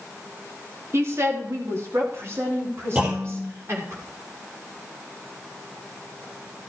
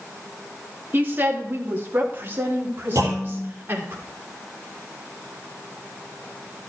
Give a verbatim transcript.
He said we was representing prisoners and